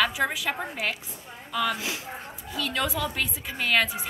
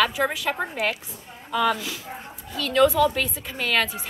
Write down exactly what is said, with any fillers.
I'm German Shepherd mix. Um, he knows all basic commands. He's